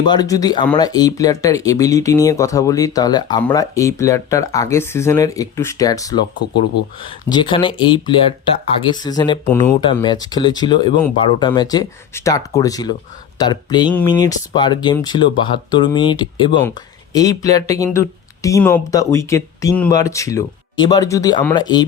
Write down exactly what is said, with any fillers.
এবার যদি আমরা এই প্লেয়ারটার এবিলিটি নিয়ে কথা বলি তাহলে আমরা এই প্লেয়ারটার আগের সিজনের একটু স্ট্যাটস লক্ষ্য করব, যেখানে এই প্লেয়ারটা আগের সিজনে পনেরোটা ম্যাচ খেলেছিল এবং বারোটা ম্যাচে স্টার্ট করেছিল। তার প্লেয়িং মিনিটস পার গেম ছিল বাহাত্তর মিনিট এবং এই প্লেয়ারটা কিন্তু টিম অফ দ্য উইকে তিনবার ছিল। এবার যদি আমরা এই